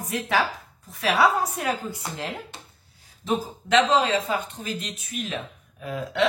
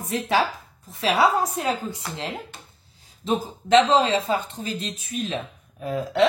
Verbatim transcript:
étapes pour faire avancer la coccinelle. Donc, d'abord, il va falloir trouver des tuiles euh, œufs.